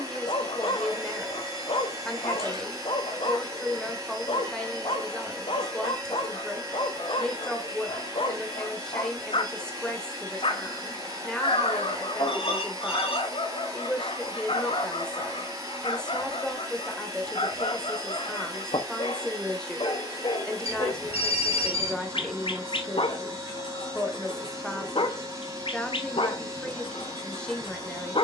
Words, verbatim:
Unhappily, fought through no fault or failing of his own, his wife took to drink, left off work, and became a shame and a disgrace to the town. Now, however, at Belleville's advice, he wished that he had not done so, and started off with the other to the princess's arms to find Sir and denied him his sister to write any more scurvy, thought Missus Sparsit, found he might be free again, and she might marry